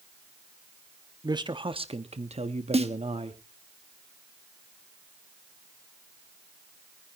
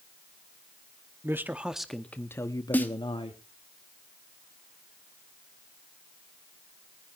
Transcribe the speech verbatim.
Mister Hoskyn can tell you better than I.